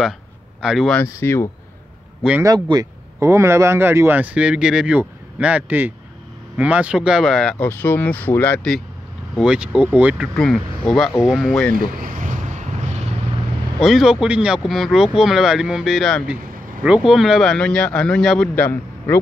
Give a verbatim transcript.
ali wansi wo gwenga gwe oba omulabanga ali wansi w'ebigere byo n'ate mu maaso g'abalala osoomufuula ate ow'ettutumu oba ow'omuwendo. Oyinza okulinnya ku muntu olw'okuba omulaba ali mu mbeera mbi, olw'okuba omulaba anonya anonya buddamu.